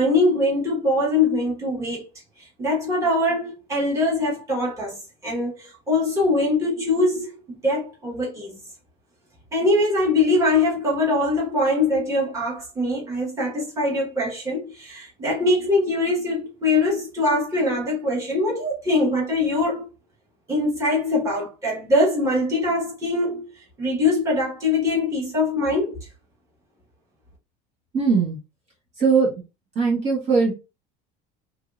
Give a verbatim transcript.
learning when to pause and when to wait. That's what our elders have taught us, and also when to choose depth over ease. Anyways, I believe I have covered all the points that you have asked me. I have satisfied your question. That makes me curious, you- curious to ask you another question. What do you think? What are your insights about that? Does multitasking reduce productivity and peace of mind? Hmm. So, thank you for